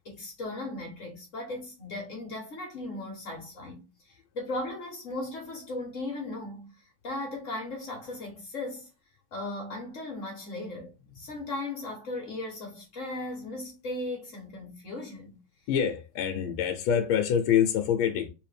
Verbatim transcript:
external metrics, but it's de- indefinitely more satisfying. The problem is, most of us don't even know that the kind of success exists uh, until much later. Sometimes, after years of stress, mistakes, and confusion. Yeah, and that's why pressure feels suffocating.